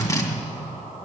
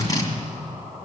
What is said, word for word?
(no speech)